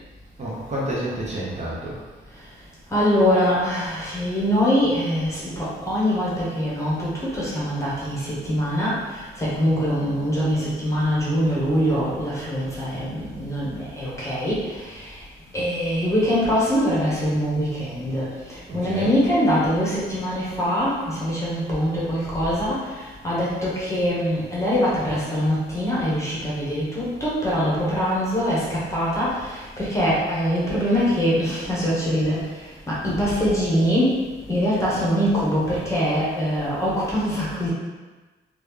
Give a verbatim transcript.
Oh, quanta gente c'è intanto? Allora, eh, noi eh, sì, po- ogni volta che abbiamo potuto siamo andati in settimana, sai comunque un, un giorno in settimana, giugno, luglio, l'affluenza è, non- è ok. E il weekend prossimo dovrebbe essere un buon weekend. Una mia Ok. amica è andata due settimane fa, mi stava dicendo un ponte o qualcosa, ha detto che mm, lei è arrivata presto la mattina, è riuscita a vedere tutto, però dopo pranzo è scappata perché eh, il problema è che, adesso faccio ridere, ma i passeggini in realtà sono un incubo perché eh, occupano un sacco di